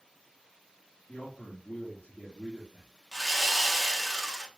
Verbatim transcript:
The opera's willing to get rid of that.